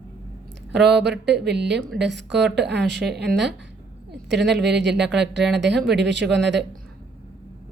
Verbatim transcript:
Robert William ഡെസ്കോർട്ട് ആഷെ എന്ന തിരുനെൽവേലി ജില്ലാ കളക്ടറെയാണ് അദ്ദേഹം വെടിവെച്ച് കൊന്നത്.